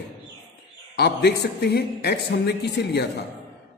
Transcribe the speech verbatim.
आप देख सकते हैं x हमने किसे लिया था,